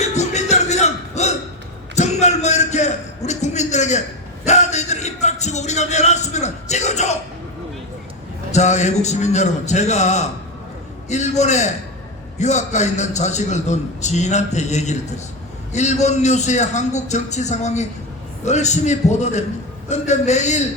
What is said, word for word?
국민들은 그냥 어? 정말 뭐 이렇게 우리 국민들에게 야 너희들 입 닥치고 우리가 내놨으면 찍어줘. 자, 외국 시민 여러분, 제가 일본에 유학가 있는 자식을 둔 지인한테 얘기를 들었어요. 일본 뉴스에 한국 정치 상황이 열심히 보도됩니다. 그런데 매일